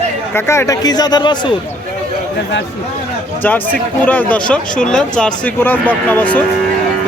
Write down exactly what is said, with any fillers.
কাকা এটা কি জাতের বাছুর? জার্সি কুরাজ দর্শক শুনলেন, জার্সি কুরাজ বকনা বাছুর।